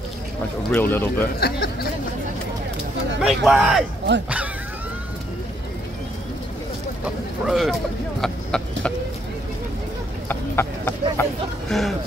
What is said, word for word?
Like a real little bit. Make way! Oh, bro.